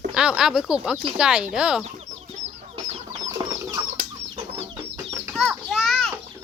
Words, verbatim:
เอาเอาไปขุบเอาขี้ไก่เด้อ